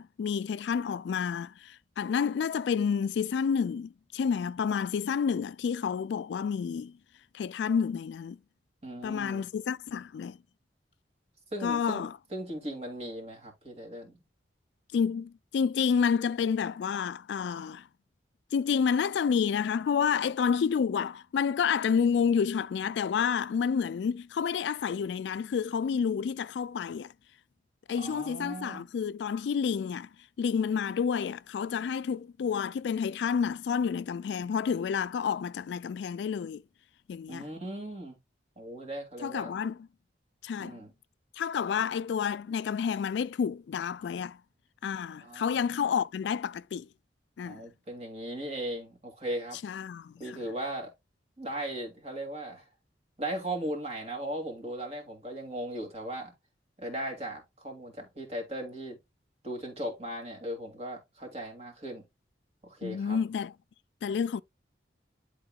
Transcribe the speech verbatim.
มีไททันออกมาอันนั้นน่าจะเป็นซีซั่นหนึ่งใช่ไหมประมาณซีซั่นหนึ่งอะที่เขาบอกว่ามีไททันอยู่ในนั้นอืประมาณซีมซั่นสามแหละซึ่งก็ซึ่งซึ่งจริงๆมันมีไหมครับพี่ไทเดนจริงจริงๆมันจะเป็นแบบว่าอ่าจริงๆมันน่าจะมีนะคะเพราะว่าไอตอนที่ดูอ่ะมันก็อาจจะงงๆอยู่ช็อตเนี้ยแต่ว่ามันเหมือนเขาไม่ได้อาศัยอยู่ในนั้นคือเขามีรูที่จะเข้าไปอ่ะไออ๋ช่วงซีซั่นสาอมคือตอนที่ลิงอ่ะลิงมันมาด้วยอ่ะเขาจะให้ทุกตัวที่เป็นไททันน่ะซ่อนอยู่ในกำแพงพอถึงเวลาก็ออกมาจากในกำแพงได้เลยอย่างอืเงี้ย มโอ้ได้เขาเรียกว่าเท่ากับว่าใช่อืมเท่ากับว่าไอ้ตัวในกำแพงมันไม่ถูกดับไว้อ่ะอ่าอ๋อเขายังเข้าออกกันได้ปกติอ่าอ๋อเป็นอย่างนี้นี่เองโอเคครับใช่คือถือค่ะว่าได้เขาเรียกว่าได้ข้อมูลใหม่นะเพราะว่าผมดูตอนแรกผมก็ยังงงอยู่แต่ว่าเออได้จากข้อมูลจากพี่ไตเติ้ลที่ดูจนจบมาเนี่ยเออผมก็เข้าใจมากขึ้นโอเคอืครับมแต่แต่เรื่องของ